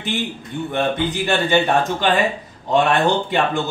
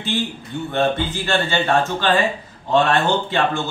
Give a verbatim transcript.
PG का result आ चुका है और आई होप कि आप लोगों